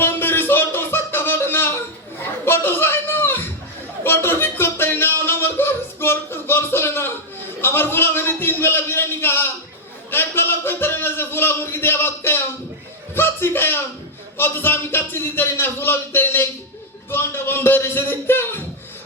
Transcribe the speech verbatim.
मेरी फोटो सकता ना फोटो যায় না फोटो ঠিক করতে না আমার ঘর ঘর চলে না আমার পোলা বেনি তিন বেলা বিরিয়ানি খা এক বেলা কইতে না যে পোলা মুরগি দিয়ে ভাত খাইম খাচ্ছি খাইম অথচ আমি কাচ্চি দিতে না পোলা দিতে নেই দোকানটা বন্ধ হয়ে গেছে দেখতে